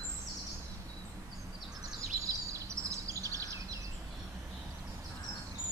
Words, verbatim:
(no speech)